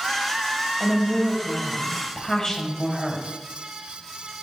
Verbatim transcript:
and a warm passion for her.